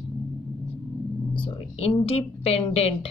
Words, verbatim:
sorry independent